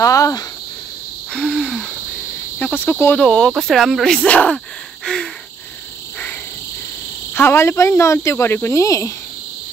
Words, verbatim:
यहाँ कसको कोदो हो, कस्तो राम्रो रहेछ। हावाले पनि न त्यो गरेको नि।